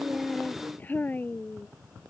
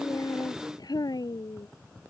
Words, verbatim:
Yeah, hi.